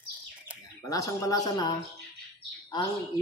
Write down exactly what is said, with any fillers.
Balasang-balasa na ang